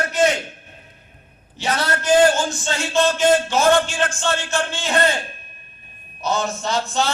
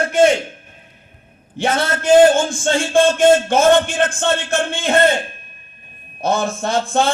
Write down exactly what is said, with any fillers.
करके यहां के उन शहीदों के गौरव की रक्षा भी करनी है और साथ साथ